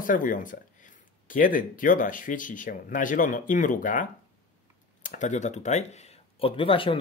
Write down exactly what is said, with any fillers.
obserwujące. Kiedy dioda świeci się na zielono i mruga, ta dioda tutaj, odbywa się